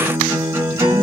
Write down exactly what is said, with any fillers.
(no speech)